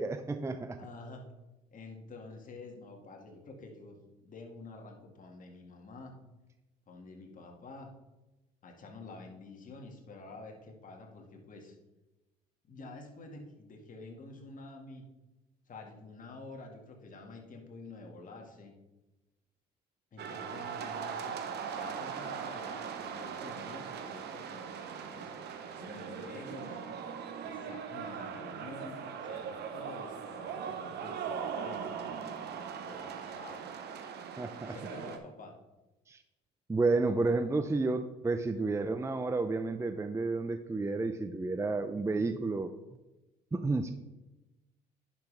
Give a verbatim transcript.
Ajá. Entonces, no, parce, yo creo que yo de una arranco para donde mi mamá, para donde mi papá, a echarnos la bendición y esperar a ver qué pasa, porque pues ya después de que, de que venga un tsunami, o sea, una hora, yo creo que ya no hay tiempo de uno de volarse. Entonces, papá. Bueno, por ejemplo, si yo, pues si tuviera una hora, obviamente depende de dónde estuviera y si tuviera un vehículo,